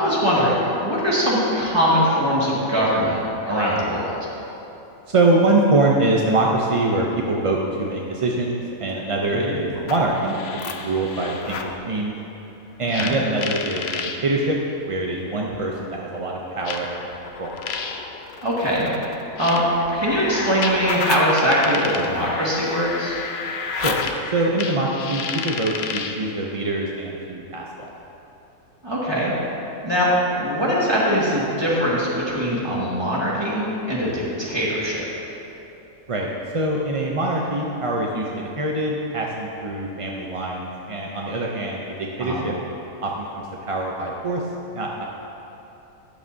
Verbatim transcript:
I was wondering, what are some common forms of government around the world? So one form is democracy, where people vote to make decisions, and another is monarchy, which is ruled by the king or queen. And yet another is dictatorship, where it is one person that has a lot of power and control. Okay. Um, can you explain to me how exactly a democracy works? Sure. So in a democracy, people vote to choose their leaders and to pass laws. Okay. Now, what exactly is the difference between a monarchy and a dictatorship? Right. So in a monarchy, power is usually inherited, passing through family lines, and on the other hand, a dictatorship often comes to power by force, not by